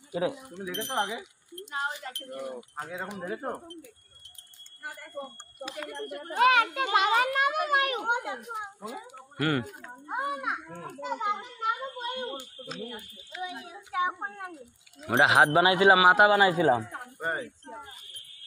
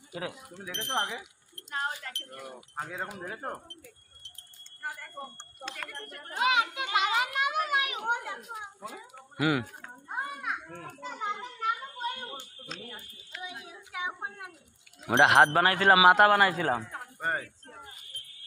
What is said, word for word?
এটা তুমি দেখেছো আগে? না ওই দেখেছো। আগে এরকম দেখেছো? না দেখো। ও একটা বাবার নাম মায়ু। হুম। ওটা হাত বানাইছিলাম, মাথা বানাইছিলাম।